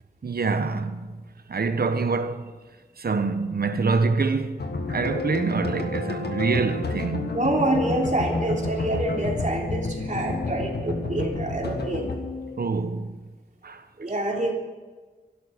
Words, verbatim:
Yeah. Are you talking about some mythological aeroplane or like a, some real thing? No, a real scientist, a real Indian scientist had tried to create an aeroplane. Oh, Yeah, he